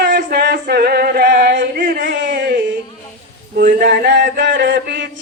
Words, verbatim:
ससुराई रे मुंदानगर